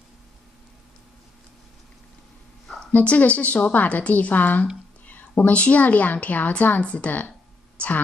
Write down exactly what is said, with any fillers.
那这个是手把的地方，我们需要两条这样子的